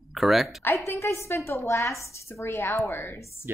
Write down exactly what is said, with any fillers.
correct? I think I spent the last three hours. Yeah.